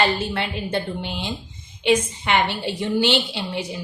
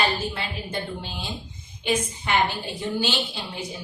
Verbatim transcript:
element in the domain is having a unique image in